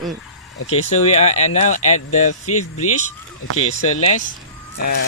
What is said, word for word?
Mm. Okay, so we are now at the fifth bridge. Okay, so let's uh,